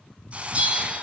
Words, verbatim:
(no speech)